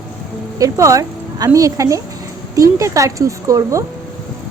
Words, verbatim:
এরপর আমি এখানে তিনটে কার্ড চুজ করব।